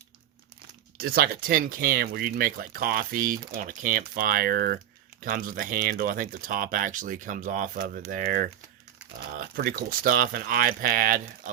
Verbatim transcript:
it's like a tin can where you'd make like coffee on a campfire. Comes with a handle. I think the top actually comes off of it there. Uh, pretty cool stuff. An iPad.